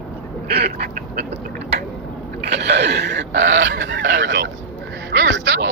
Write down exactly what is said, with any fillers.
Results. Remember, stop